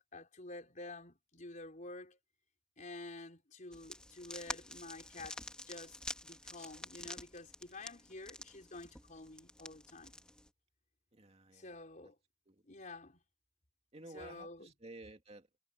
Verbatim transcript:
uh, to let them do their work, and to to let my cat just be calm, you know, because if I am here, she's going to call me all the time. Yeah, yeah, So, absolutely. yeah. You know what? I have to So, say that